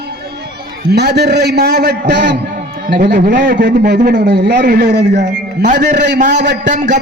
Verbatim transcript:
மதுரை மாவட்டம் விழாவுக்கு வந்து மதுரை எல்லாரும் உள்ள வராதுங்க. மதுரை மாவட்டம்